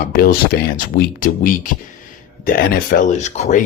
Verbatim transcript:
Bills fans week to week. The N F L is crazy.